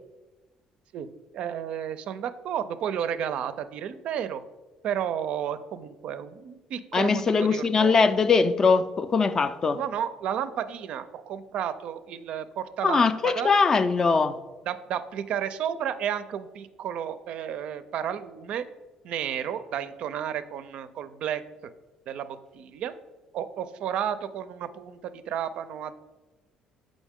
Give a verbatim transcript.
Sì, eh, sono d'accordo, poi l'ho regalata a dire il vero, però comunque un Hai piccolo messo le motivo di lucine a orgoglio. L E D dentro? Co- Come hai No, fatto? no, la lampadina, ho comprato il Ah, che portalampada bello! da, da applicare sopra e anche un piccolo eh, paralume nero da intonare con, col black della bottiglia. Ho, ho forato con una punta di trapano a